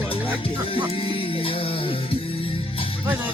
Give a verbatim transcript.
Wala